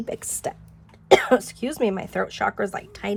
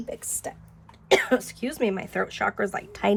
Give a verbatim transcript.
big step. Excuse me, my throat chakra is like tiny.